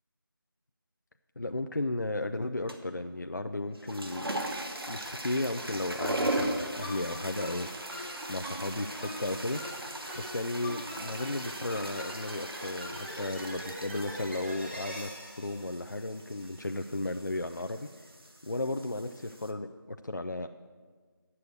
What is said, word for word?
لا ممكن أجنبي أكتر، يعني العربي ممكن مش كتير، يعني ممكن لو قاعد مثلا مع أهلي أو حاجة أو مع صحابي في حتة أو كده. بس يعني بغلب بتفرج على أجنبي أكتر، يعني حتى لما بنتقابل مثلا لو قعدنا في روم ولا حاجة ممكن بنشغل فيلم أجنبي عن عربي. وأنا برضو مع نفسي أتفرج أكتر على